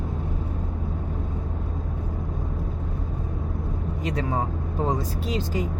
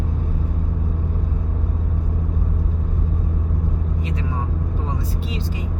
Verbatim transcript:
Їдемо по Лисиківській.